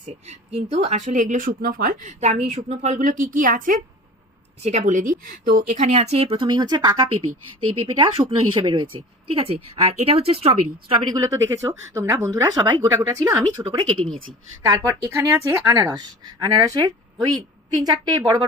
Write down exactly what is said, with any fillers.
কিন্তু আসলে এগুলো শুকনো ফল। তো আমি শুকনো ফলগুলো কি কি আছে সেটা বলে দিই। তো এখানে আছে প্রথমেই হচ্ছে পাকা পেঁপে, তো এই পেঁপেটা শুকনো হিসেবে রয়েছে, ঠিক আছে। আর এটা হচ্ছে স্ট্রবেরি, স্ট্রবেরিগুলো তো দেখেছো তোমরা বন্ধুরা, সবাই গোটা গোটা ছিল, আমি ছোট করে কেটে নিয়েছি। তারপর এখানে আছে আনারস, আনারসের ওই তিন চারটে বড় বড়